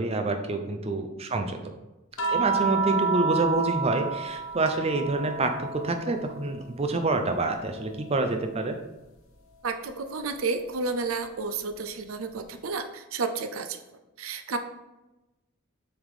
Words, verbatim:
আবার কেউ কিন্তু সংযত। এ মাঝে মধ্যে একটু ভুল বোঝাবুঝি হয়। তো আসলে এই ধরনের পার্থক্য থাকলে তখন বোঝাপড়াটা বাড়াতে আসলে কি করা যেতে পারে? পার্থক্য কমাতে খোলামেলা ও শ্রদ্ধাশীলভাবে কথা বলা সবচেয়ে কার্যকর।